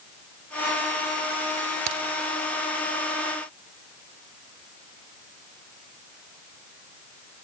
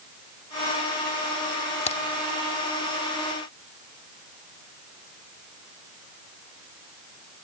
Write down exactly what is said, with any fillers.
(no speech)